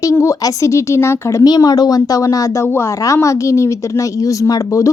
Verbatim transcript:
ಟಿಂಗು ಅಸಿಡಿಟಿನ ಕಡಿಮೆ ಮಾಡುವಂಥವನ್ನ ಅದಾವು. ಆರಾಮಾಗಿ ನೀವು ಇದನ್ನ ಯೂಸ್ ಮಾಡ್ಬೋದು.